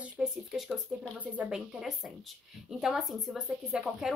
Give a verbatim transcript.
específicas que eu citei pra vocês é bem interessante. Então, assim, se você quiser qualquer